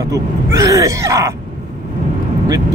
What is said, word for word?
Vittu.